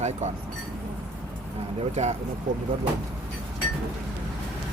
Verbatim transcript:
ใช้ก่อนเดี๋ยวจะอุณหภูมิลดลง